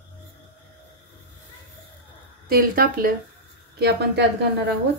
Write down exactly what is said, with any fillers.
तेल तापलं की आपण त्यात घालणार आहोत